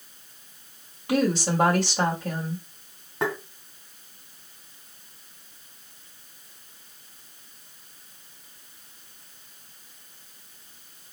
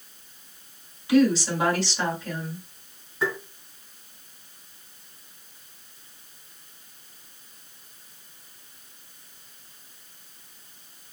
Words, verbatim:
Do somebody stop him.